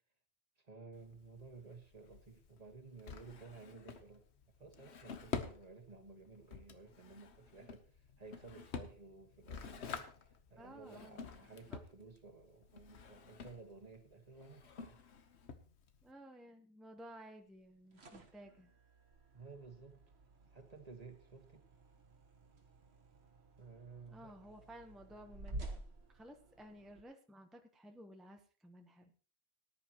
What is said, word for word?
فالموضوع مبيبقاش لطيف، وبعدين يقولوا كمان هيعملوا ديكورات، خلاص عرفنا الفكرة وعرفنا هما بيعملوا ايه، وعرفنا ان هما في الآخر هيكسبوا الشر، وفي الآخر آه، هو اه هندفع فلوس و- وهنشغل أغنية في الآخر وهنضحك. اه يعني الموضوع عادي يعني مش محتاجة. اه بالظبط. حتى انت زهقت شفتي. آه اه لا. هو فعلا الموضوع ممل أوي. خلاص يعني الرسم اعتقد حلو والعزف كمان حلو.